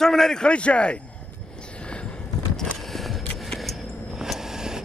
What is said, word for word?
Terminator cliche!